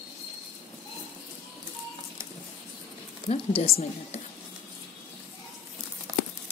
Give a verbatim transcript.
ना जैस्मिन आटा।